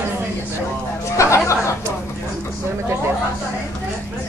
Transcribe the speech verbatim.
Voy a meterte.